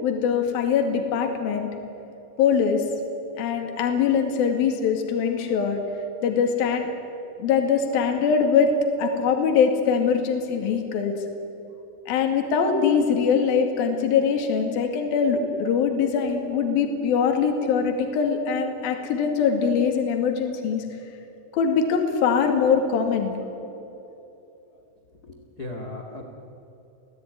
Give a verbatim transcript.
with the fire department, police, and ambulance services to ensure that the stand that the standard width accommodates the emergency vehicles. And without these real life considerations, I can tell road design would be purely theoretical, and accidents or delays in emergencies could become far more common. Yeah, uh,